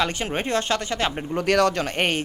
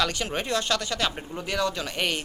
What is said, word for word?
Collection ready হওয়ার সাথে সাথে আপডেটগুলো দিয়ে দেওয়ার জন্য। এই